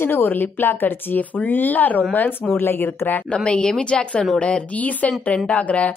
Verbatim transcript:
ஒரு lip lock அடிச்சு ஃபுல்லா ரொமான்ஸ் மூட்ல இருக்கிற நம்ம எமி ஜாக்சனோட ரீசன்ட் ட்ரெண்ட் ஆகிற